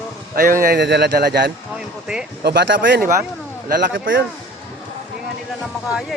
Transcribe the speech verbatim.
Ayun nga yung nadala-dala dyan? Oo, yung puti. O, bata pa yun, di ba? Lalaki pa yun. Hindi nga nila na makaya.